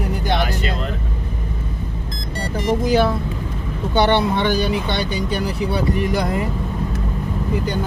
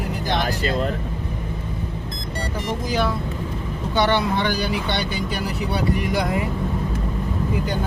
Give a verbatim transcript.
आशेवर. आता बघूया तुकाराम महाराजांनी काय त्यांच्या नशिबात लिहिलं आहे की त्यांना